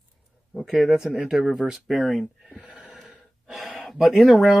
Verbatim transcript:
Okay, that's an anti-reverse bearing. But in around